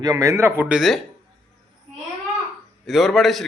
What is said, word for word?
ఇక మహేంద్ర ఫుడ్ ఇది ఇది ఎవరు పడేసి